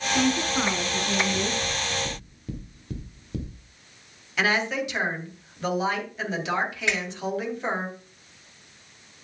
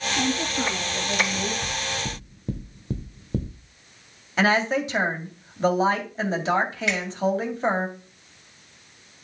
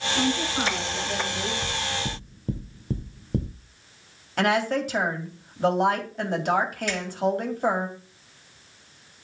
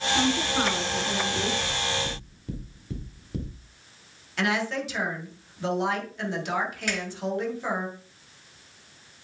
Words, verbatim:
And as they turn, the light in the dark hands holding fur